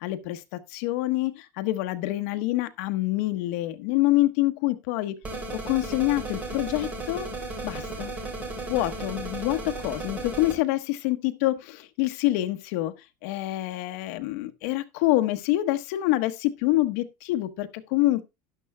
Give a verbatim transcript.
alle prestazioni, avevo l'adrenalina a mille. Nel momento in cui poi ho consegnato il progetto, basta, vuoto, vuoto cosmico, è come se avessi sentito il silenzio. Ehm, era come se io adesso non avessi più un obiettivo, perché comun